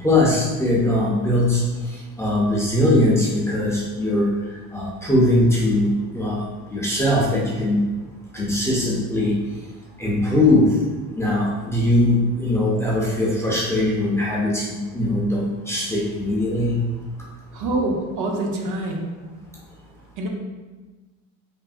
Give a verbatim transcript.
Plus, it um, builds uh, resilience because you're uh, proving to uh, yourself that you can consistently improve. Now, do you you know ever feel frustrated when habits you know don't stick immediately? Oh, all the time. And